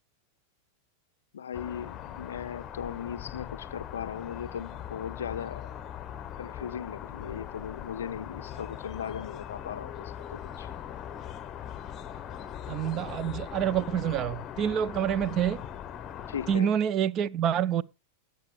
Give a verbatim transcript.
भाई मैं तो नहीं इसमें कुछ कर पा रहा हूँ, मुझे तो बहुत ज़्यादा कंफ्यूजिंग लग रही है ये तो। मुझे नहीं, इसका कुछ अंदाजा नहीं लगा पा रहा हूँ इसका कुछ। अंदाज, अरे रुको फिर समझा रहा हूँ। तीन लोग कमरे में थे, ठीक है। तीनों ने एक एक बार गोली